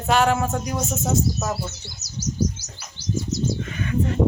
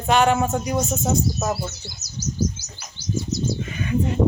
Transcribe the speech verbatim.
आरामाचा दिवसच असतो का बघतो.